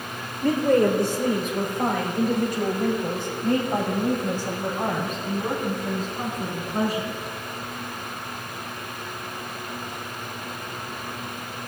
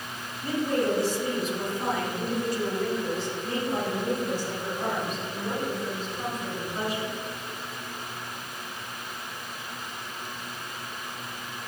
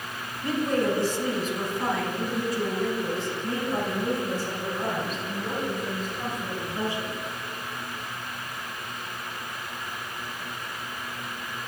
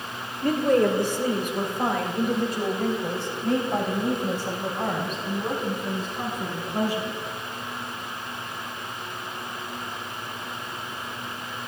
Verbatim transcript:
Midway of the sleeves were fine individual wrinkles made by the movements of her arms and working from his confident pleasure.